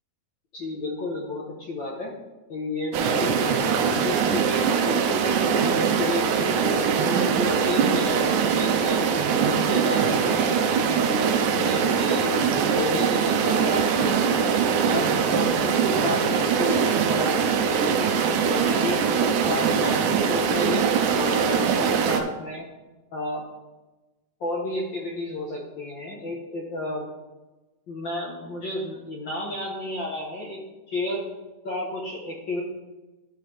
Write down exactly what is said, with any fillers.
जी, बिल्कुल, बहुत अच्छी बात है। ये मैं आपसे भी पूछ रहा था कि जैसे आपने जो अभी विषय चुना था, उसके बारे में थोड़ा बताइए कि आपने बोलने के बाद क्या महसूस हुआ? और जो आपने जो सवाल पूछे हैं, ये काफ़ी सही है। इसके साथ में अ, और भी एक्टिविटीज़ हो सकती हैं। एक अ, मैं मुझे ये नाम याद नहीं आ रहा है, एक चेयर का कुछ एक्टिविटी